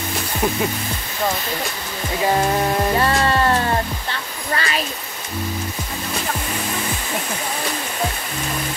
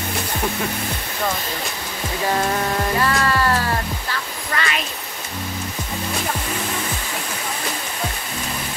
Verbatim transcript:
Hey guys. Yeah, that's right.